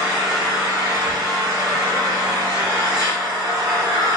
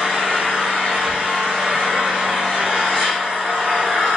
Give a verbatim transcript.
(no speech)